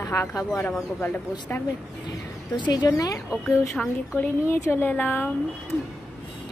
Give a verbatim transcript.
হা খাবো আর আমার গোপালটা বসে থাকবে, তো সেই জন্যে ওকেও সঙ্গে করে নিয়ে চলে এলাম।